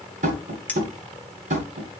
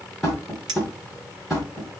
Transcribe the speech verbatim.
(no speech)